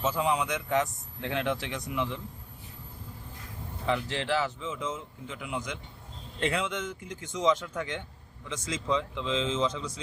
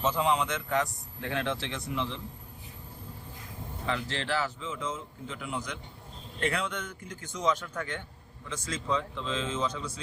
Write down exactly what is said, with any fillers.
প্রথম আমাদের কাজ দেখেন, এটা হচ্ছে গ্যাসের নজল, আর যে এটা আসবে ওটাও কিন্তু একটা নজল। এখানের মধ্যে কিন্তু কিছু ওয়াশার থাকে, ওটা স্লিপ হয়, তবে ওই ওয়াশারগুলো